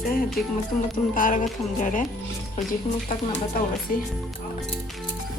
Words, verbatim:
hujik matum matum taraga thamjare. Hujik muk takna batawasi.